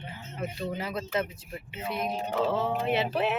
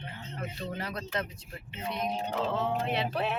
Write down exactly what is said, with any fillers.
ಅವ್ರು ತೂನ ಗೊತ್ತಾ ಬಿಜ್ಬಿಟ್ಟು ಫೀಲ್ ಓ ಏನ್ ಪೋಯೆ